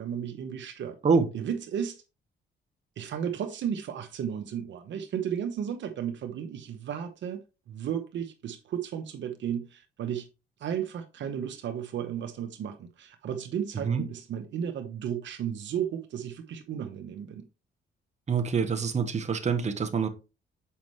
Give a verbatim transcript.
wenn man mich irgendwie stört. Oh. Der Witz ist, ich fange trotzdem nicht vor achtzehn, neunzehn Uhr an. Ich könnte den ganzen Sonntag damit verbringen. Ich warte wirklich bis kurz vorm Zubettgehen, weil ich einfach keine Lust habe, vorher irgendwas damit zu machen. Aber zu dem Zeitpunkt Mhm. ist mein innerer Druck schon so hoch, dass ich wirklich unangenehm bin. Okay, das ist natürlich verständlich, dass man